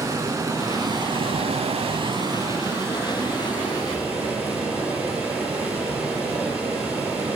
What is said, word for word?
(no speech)